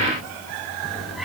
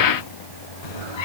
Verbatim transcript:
(no speech)